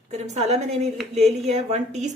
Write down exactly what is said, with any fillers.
गरम मसाला मैंने ले लिया है वन टी